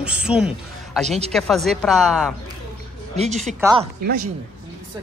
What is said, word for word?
consumo. A gente quer fazer para nidificar, imagina.